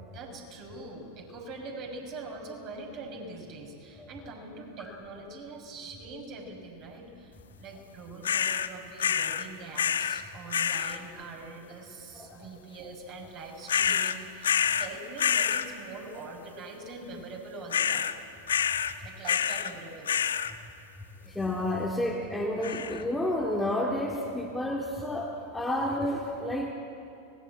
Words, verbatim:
That's true. Eco-friendly weddings are also very trending these days. And coming to technology has changed everything, right? Like drone photography, wedding apps, online R S V P S, and live streaming help make weddings more organized and memorable all the time. Like lifetime memorable. Yeah, is it? And uh, you know, nowadays people uh, are like